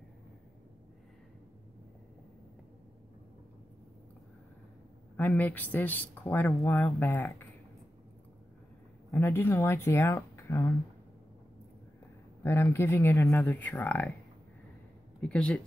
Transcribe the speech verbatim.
I mixed this quite a while back, and I didn't like the outcome, but I'm giving it another try because it